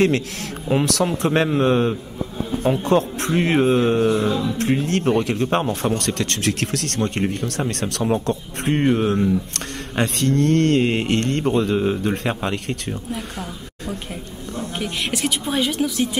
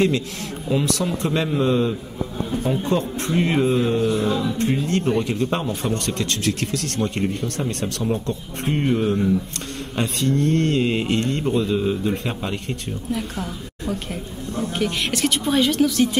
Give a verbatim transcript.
Mais on me semble quand même euh, encore plus euh, plus libre quelque part. Mais enfin bon, c'est peut-être subjectif aussi, c'est moi qui le vis comme ça, mais ça me semble encore plus euh, infini et, et libre de, de le faire par l'écriture. D'accord. Ok. Ok. Est-ce que tu pourrais juste nous citer